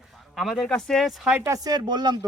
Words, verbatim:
আমাদের কাছে সাইট আছে বললাম তো